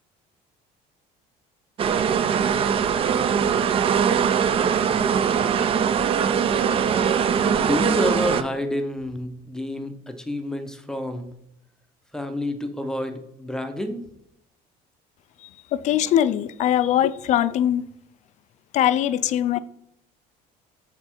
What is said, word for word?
Do you ever hide in game achievements from family to avoid bragging? Occasionally, I avoid flaunting tallied achievements